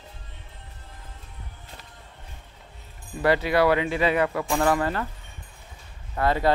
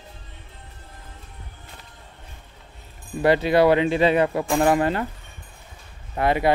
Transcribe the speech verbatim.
Battery का warranty रहेगा आपका पंद्रह महीना। टायर का